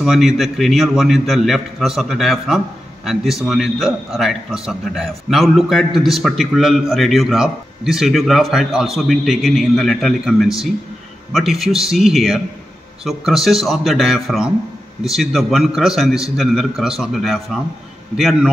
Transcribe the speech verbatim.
one is the cranial, one is the left crus of the diaphragm, and this one is the right crus of the diaphragm. Now look at this particular radiograph. This radiograph has also been taken in the lateral recumbency. But if you see here, so cruses of the diaphragm, this is the one crus and this is another crus of the diaphragm. They are not